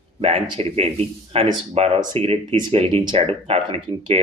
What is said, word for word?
Ban చెడిపోయింది అని Subbarao cigarette తీసి వెలిగించాడు. అతనికి ఇంకే